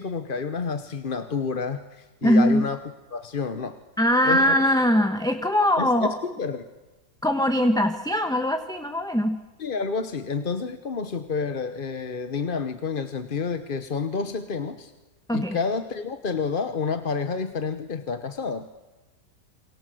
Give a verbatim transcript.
como que hay unas asignaturas y hay Ajá. una puntuación, no. Ah, es Es, es como, súper, como orientación, algo así, más o menos. sí, algo así. Entonces es como súper eh, dinámico en el sentido de que son doce temas y Ok. cada tema te lo da una pareja diferente que está casada.